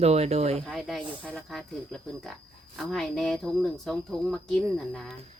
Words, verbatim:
โดยโดยขายได้อยู่ขายราคาถูกแล้วเพิ่นก็เอาให้แน่ถุงหนึ่งสองถุงมากินน่ะนะ